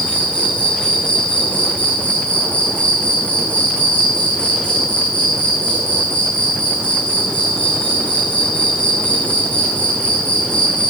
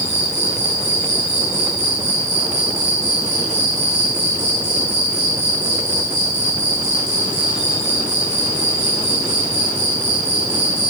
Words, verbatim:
(no speech)